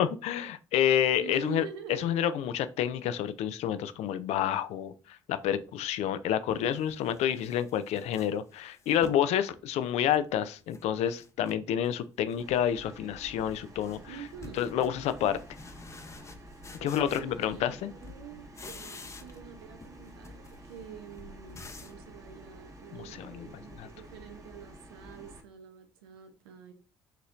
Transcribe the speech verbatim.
Eh, es un, gé- es un género con mucha técnica, sobre todo instrumentos como el bajo, la percusión. El acordeón es un instrumento difícil en cualquier género y las voces son muy altas, entonces también tienen su técnica y su afinación y su tono. Entonces me gusta esa parte. ¿Qué fue lo otro que me preguntaste? No, te iba a preguntar que mm, cómo se baila ¿Cómo se baila el el, el vallenato? diferente a la salsa, la bachata,